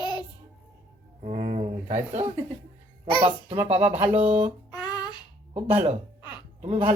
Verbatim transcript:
হুম তাই তো তোমার পাপা ভালো, খুব ভালো, তুমি ভালো।